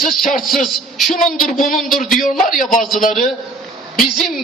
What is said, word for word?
şartsız şunundur bunundur diyorlar ya bazıları. Bizim